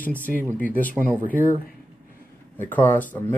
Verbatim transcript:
efficiency would be this one over here. It costs a